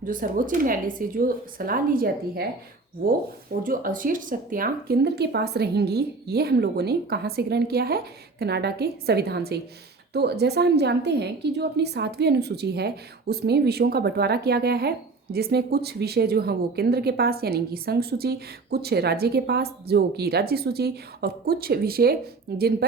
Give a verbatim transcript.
जो सर्वोच्च न्यायालय से जो सलाह ली जाती है वो और जो अवशिष्ट शक्तियाँ केंद्र के पास रहेंगी, ये हम लोगों ने कहाँ से ग्रहण किया है? कनाडा के संविधान से। तो जैसा हम जानते हैं कि जो अपनी सातवीं अनुसूची है उसमें विषयों का बंटवारा किया गया है, जिसमें कुछ विषय जो हैं वो केंद्र के पास यानी कि संघ सूची, कुछ राज्य के पास जो कि राज्य सूची, और कुछ विषय जिन पर